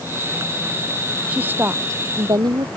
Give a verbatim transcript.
She stopped, and bending her